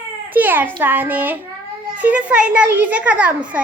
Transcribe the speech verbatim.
Diğer saniye. Sizin sayılar yüze kadar mı sayın?